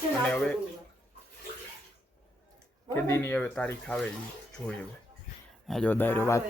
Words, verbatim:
અને હવે કેદીની હવે તારીખ આવે એ જોઈએ. જો દાયરો વાત